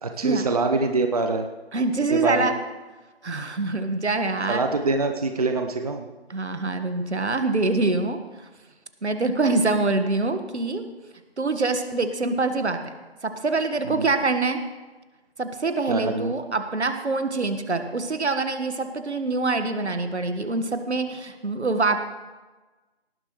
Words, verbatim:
अच्छे से सलाह भी नहीं दे पा रहा है, अच्छे ये से सारा भाई रुक जा सलाह यार। तो देना सीख ले कम से कम। हाँ, हाँ, रुक जा, दे रही हूँ। मैं तेरे को ऐसा बोल रही हूँ कि तू जस्ट देख, सिंपल सी बात है। सबसे पहले तेरे को क्या करना है? सबसे क्या पहले करना तू है? अपना फ़ोन चेंज कर। उससे क्या होगा ना, ये सब पे तुझे न्यू आईडी बनानी पड़ेगी। उन सब में वा